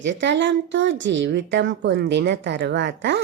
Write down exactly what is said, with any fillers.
నిజతలంతో జీవితం పొందిన తర్వాత